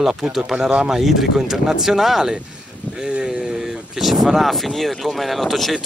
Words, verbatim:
appunto il panorama idrico internazionale eh, che ci farà finire come nell'Ottocento